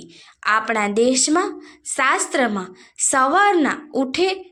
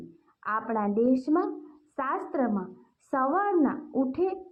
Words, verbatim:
આપણા દેશમાં શાસ્ત્રમાં સવારના ઉઠે